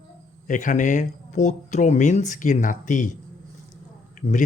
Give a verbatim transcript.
এখানে পুত্র মিন্স কি নাতি।